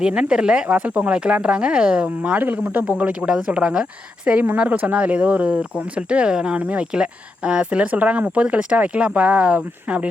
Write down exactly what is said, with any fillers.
இது என்னன்னு தெரியல, வாசல் பொங்கல் வைக்கலான்றாங்க, மாடுகளுக்கு மட்டும் பொங்கல் வைக்கக்கூடாதுன்னு சொல்கிறாங்க. சரி முன்னோர்கள் சொன்னால் அதில் ஏதோ ஒரு இருக்கும்னு சொல்லிட்டு நானுமே வைக்கல. சிலர் சொல்கிறாங்க முப்பது கழிச்சிட்டா வைக்கலாம்ப்பா அப்படின்னு